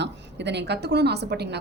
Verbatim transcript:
இதை நீங்கள் கற்றுக்கணும்னு ஆசைப்பட்டீங்கன்னா